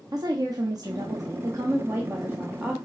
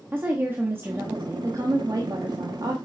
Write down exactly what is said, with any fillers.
As I hear from Mister Doubleday, the common white butterfly often